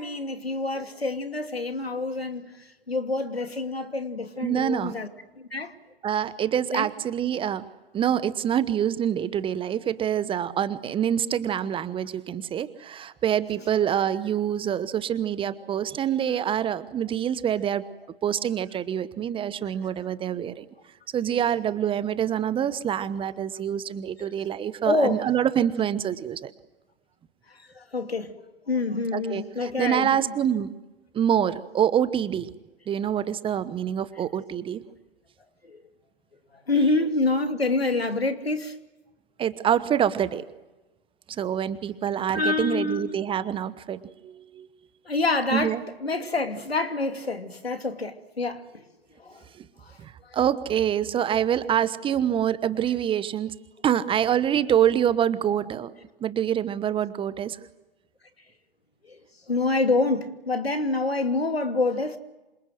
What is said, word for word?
mean, if you are staying in the same house and you both dressing up in different No, rooms, no. does that mean that? Uh, it is Then, actually uh, no, it's not used in day to day life. It is uh, on in Instagram language, you can say, where people uh, use uh, social media post, and they are uh, reels where they are posting "Get ready with me." They are showing whatever they are wearing. So G R W M, it is another slang that is used in day to day life, uh, and a oh, lot of influencers use it. okay. Hmm, hmm, Okay, hmm. Okay, then I'll ask you I, m- more. O O T D. Do you know what is the meaning of O O T D? mm-hmm. No, can you elaborate, please? It's outfit of the day. So when people are getting ready, they Um, have an outfit. yeah, Yeah. that makes sense. That makes sense. That's okay. Yeah. Okay, so I will ask you more abbreviations. I already told you about GOAT, uh, but do you remember what GOAT is? No, I don't. But then now I know what goat is.